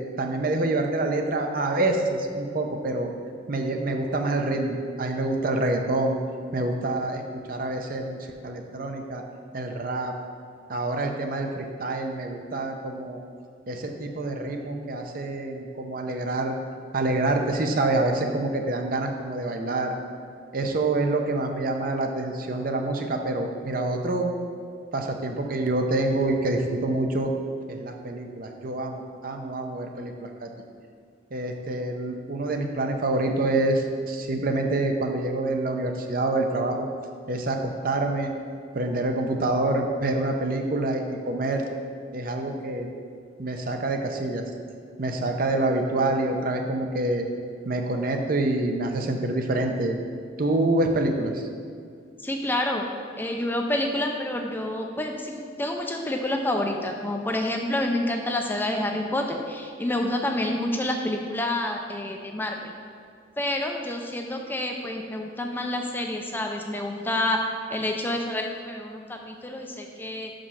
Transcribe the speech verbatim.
también me dejo llevar de la letra a veces un poco, pero me, lle- me gusta más el ritmo. A mí me gusta el reggaetón, me gusta escuchar a veces música electrónica, el rap, ahora el tema del freestyle, me gusta como ese tipo de ritmo que hace como alegrar, alegrarte, si sabes, a veces como que te dan ganas como de bailar. Eso es lo que más me llama la atención de la música, pero mira, otro pasatiempo que yo tengo y que disfruto mucho es las películas. Yo amo, amo, amo ver películas, Katy. Este, uno de mis planes favoritos es simplemente cuando llego de la universidad o del trabajo, es acostarme, prender el computador, ver una película y comer. Es algo que me saca de casillas, me saca de lo habitual y otra vez como que me conecto y me hace sentir diferente. ¿Tú ves películas? Sí, claro, eh, yo veo películas, pero yo, pues sí, tengo muchas películas favoritas, como por ejemplo, a mí me encanta la saga de Harry Potter y me gusta también mucho las películas eh, de Marvel. Pero yo siento que pues me gustan más las series, ¿sabes? Me gusta el hecho de saber que me veo unos capítulos y sé que